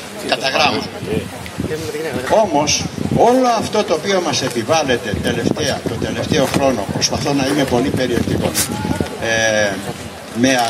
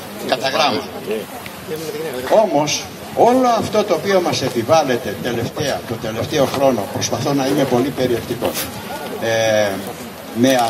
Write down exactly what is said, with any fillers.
κατά γράμμα. Όμως όλο αυτό το οποίο μας επιβάλλεται τελευταία, το τελευταίο χρόνο, προσπαθώ να είμαι πολύ περιεκτικός, ε, με